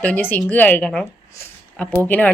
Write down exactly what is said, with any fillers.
ഇനി സിങ്ക് കഴുകണം. അപ്പോക്കിനാണ്